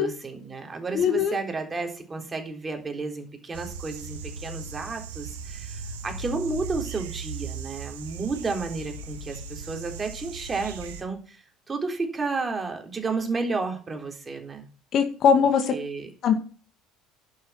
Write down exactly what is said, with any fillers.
assim, né. Agora se você Uhum. agradece e consegue ver a beleza em pequenas coisas, em pequenos atos, aquilo muda o seu dia, né, muda a maneira com que as pessoas até te enxergam, então tudo fica, digamos, melhor pra você, né. E como você Porque